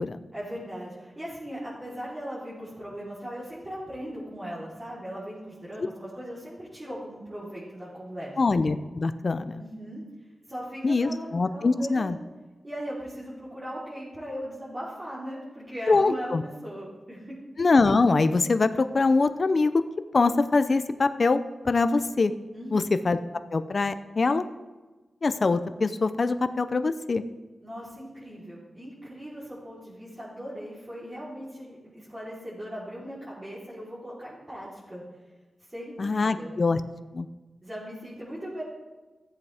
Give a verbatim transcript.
É verdade. E assim, apesar dela vir com os problemas tal, eu sempre aprendo com ela, sabe. Ela vem com os dramas, com as coisas, eu sempre tiro algum proveito da conversa. Olha, que bacana. Uhum. Só fica Isso, aquela um aquela coisa aprendizado. e aí eu preciso procurar alguém pra eu desabafar, né, porque ela não é a Pronto. pessoa. Não, aí você vai procurar um outro amigo que possa fazer esse papel pra você. Você Uhum. faz o papel pra ela, e essa outra pessoa faz o papel pra você. Nossa, incrível, incrível o seu ponto de vista, adorei, foi realmente esclarecedor, abriu minha cabeça e eu vou colocar em prática, sem Ah, dúvida. que ótimo. Já me sinto muito me